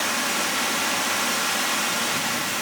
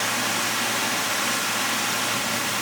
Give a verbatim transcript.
(no speech)